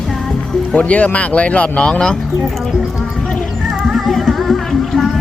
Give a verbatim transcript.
คนเยอะมากเลยรอบน้องเนาะ